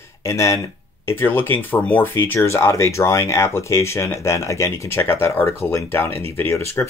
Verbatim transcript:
And then if you're looking for more features out of a drawing application, then again, you can check out that article link down in the video description.